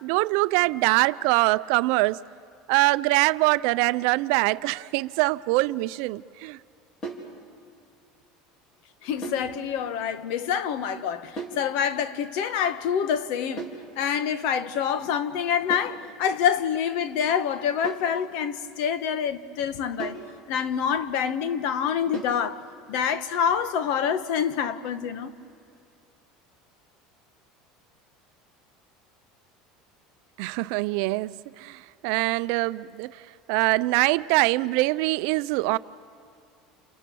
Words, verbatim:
Don't look at dark uh, comers. Uh, grab water and run back. It's a whole mission. Exactly, you're right. Mission, oh my god. Survive the kitchen, I do the same. And if I drop something at night, I just leave it there. Whatever fell can stay there till sunrise. And I'm not bending down in the dark. That's how so horror sense happens, you know. Yes. And uh, uh, nighttime bravery is